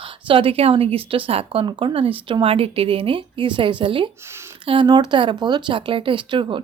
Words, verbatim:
So ಅದಕ್ಕೆ ಅವನಿಗೆ ಇಷ್ಟು ಸಾಕು ಅಂದ್ಕೊಂಡು ನಾನು ಇಷ್ಟು ಮಾಡಿಟ್ಟಿದ್ದೀನಿ ಈ ಸೈಜಲ್ಲಿ. ನೋಡ್ತಾ ಇರ್ಬೋದು ಚಾಕ್ಲೇಟ್ ಎಷ್ಟು